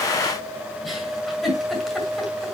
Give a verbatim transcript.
(no speech)